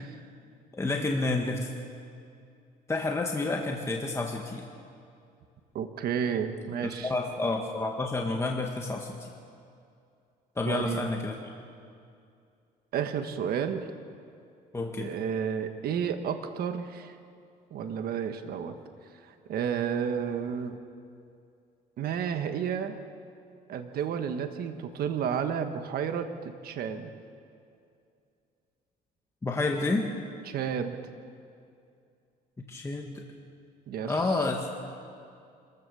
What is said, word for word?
لكن الافتتاح الرسمي بقى كان في تسعة وستين. اوكي ماشي. اه سبعتاشر نوفمبر تسعة وستين. طب يلا طيب اسألنا كده. آخر سؤال. اوكي. آه ايه اكتر، ولا بلاش دوت. آه ما هي الدول التي تطل على بحيرة تشاد؟ بحيرة ايه؟ تشاد. تشاد. يس. اه